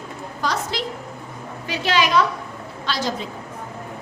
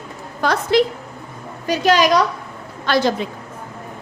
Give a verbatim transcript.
Fastly, फिर क्या आएगा अलजेब्रिक।